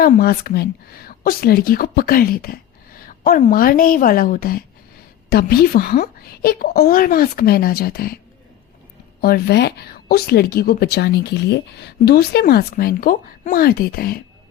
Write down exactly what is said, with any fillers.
Mask man उस लड़की को पकड़ लेता है और मारने ही वाला होता है, तभी वहां एक और मास्क मैन आ जाता है और वह उस लड़की को बचाने के लिए दूसरे मास्क मैन को मार देता है।